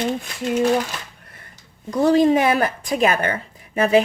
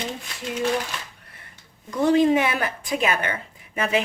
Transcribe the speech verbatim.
going to gluing them together. Now they